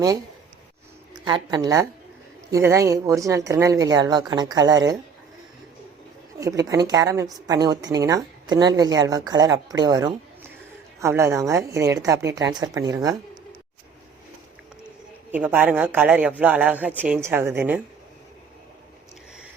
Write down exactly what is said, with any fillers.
Add பண்ணல. இதுதான் original Tirunelveli அல்வாக்கான colour. இப்படி பண்ணி கேரமில்ஸ் பண்ணி ஊற்றுனீங்கன்னா திருநெல்வேலி அல்வா கலர் அப்படியே வரும். அவ்வளோதாங்க. இதை எடுத்து அப்படியே ட்ரான்ஸ்ஃபர் பண்ணிடுங்க. இப்போ பாருங்கள் கலர் எவ்வளோ அழகாக சேஞ்ச் ஆகுதுன்னு.